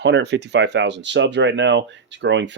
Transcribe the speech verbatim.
one hundred fifty-five thousand subs right now. It's growing